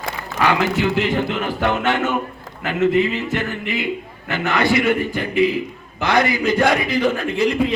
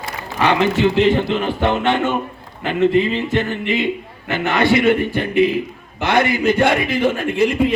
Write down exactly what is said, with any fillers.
ఆ మంచి ఉద్దేశంతో వస్తూ ఉన్నాను. నన్ను దీవించనండి, నన్ను ఆశీర్వదించండి, భారీ మెజారిటీతో నన్ను గెలిపి